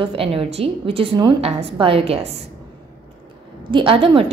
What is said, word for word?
of energy which is known as biogas. The other material